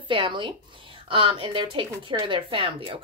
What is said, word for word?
family, um, and they're taking care of their family, okay?